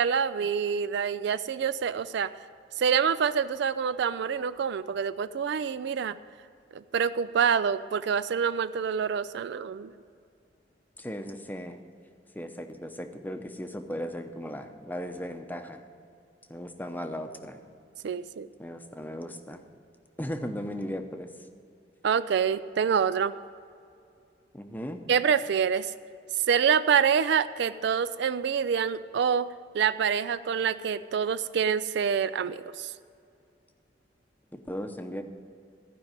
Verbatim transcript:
la vida y ya sí yo sé, o sea, sería más fácil, tú sabes, cuando te vas a morir, ¿no? ¿Cómo? Porque después tú vas ahí, mira, preocupado porque va a ser una muerte dolorosa, ¿no? Sí, sí, sí, sí, exacto, exacto, creo que sí, eso podría ser como la, la desventaja. Me gusta más la otra. Sí, sí. Me gusta, me gusta. No me iría por eso. Ok, tengo otro. Uh-huh. ¿Qué prefieres? ¿Ser la pareja que todos envidian o la pareja con la que todos quieren ser amigos? Y todos envidian.